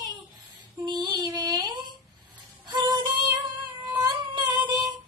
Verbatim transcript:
నీవే హృదయం అన్నది